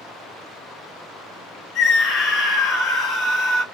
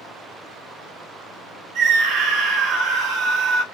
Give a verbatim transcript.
(no speech)